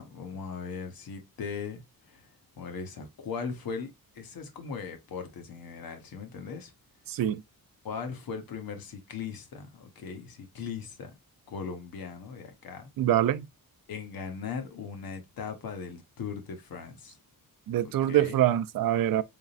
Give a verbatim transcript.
Vamos a ver si te molesta. ¿Cuál fue el... Este es como de deportes en general, ¿sí me entendés? Sí. ¿Cuál fue el primer ciclista, ok? Ciclista colombiano de acá Dale. en ganar una etapa del Tour de France. De Ok. Tour de France. A ver, a-